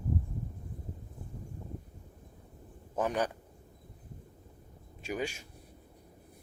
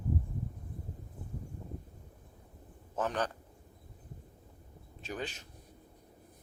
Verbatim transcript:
Well, I'm not Jewish.